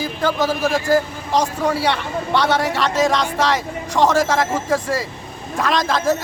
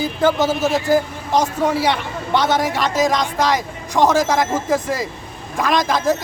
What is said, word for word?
বদল করেছে, অস্ত্র নিয়ে বাজারে ঘাটে রাস্তায় শহরে তারা ঘুরতেছে। যারা তাদের